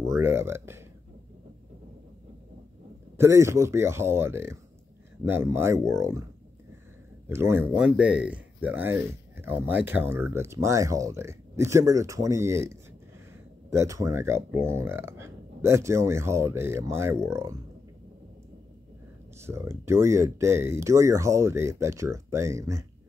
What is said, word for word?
word of it. Today's supposed to be a holiday. Not in my world. There's only one day that I, on my calendar, that's my holiday. December the twenty-eighth. That's when I got blown up. That's the only holiday in my world. So enjoy your day. Enjoy your holiday if that's your thing.